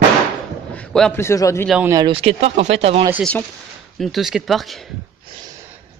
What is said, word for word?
Ouais, en plus aujourd'hui, là, on est allé au skatepark en fait avant la session. On est au skatepark.